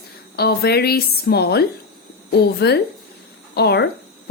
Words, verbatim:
a very small, oval or